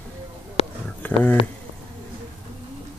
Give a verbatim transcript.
Okay.